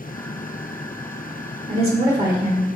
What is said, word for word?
I just mortified him.